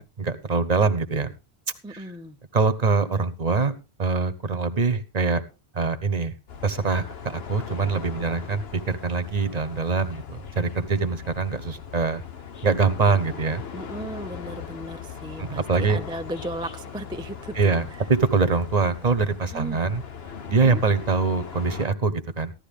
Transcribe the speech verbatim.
nggak terlalu dalam gitu ya. Mhm. Kalau ke orang tua, eee, kurang lebih kayak, eee, ini, terserah ke aku, cuman lebih menyarankan pikirkan lagi dalam-dalam gitu. Cari kerja zaman sekarang nggak sus eee, nggak gampang gitu ya. Mhm, bener bener sih, Mmm, pasti apalagi ada gejolak seperti itu Iya, tuh. tapi itu kalau dari orang tua. Kalau dari Mhm. pasangan, dia yang Mhm. paling tahu kondisi aku gitu kan.